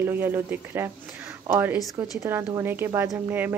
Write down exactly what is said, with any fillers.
Yellow yellow दिख रहा है। और इसको अच्छी तरह धोने के बाद हमने मैं